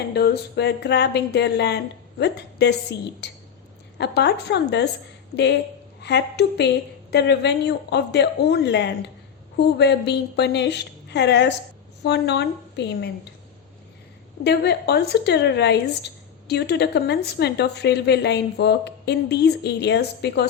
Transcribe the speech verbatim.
vendors were grabbing their land with deceit. Apart from this, they had to pay the revenue of their own land, who were being punished, harassed for non-payment. They were also terrorized due to the commencement of railway line work in these areas because